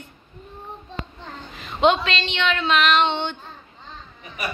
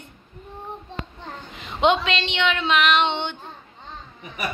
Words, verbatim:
Open your mouth.